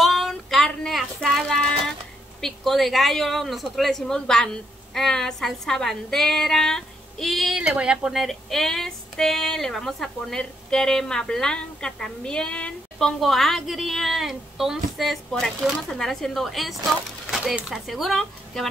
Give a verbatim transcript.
con carne asada, pico de gallo, nosotros le decimos ban, uh, salsa bandera. Y le voy a poner este, le vamos a poner crema blanca también. Pongo agria, entonces por aquí vamos a andar haciendo esto. Les aseguro que van